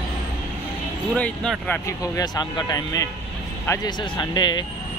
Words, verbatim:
पूरा इतना ट्रैफिक हो गया शाम का टाइम में। आज ऐसे संडे है